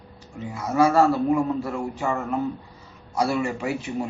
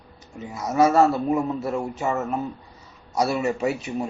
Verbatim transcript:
இல்லைங்களா? அதனால தான் அந்த மூலமந்திர உச்சாரணம் அதனுடைய பயிற்சி முறை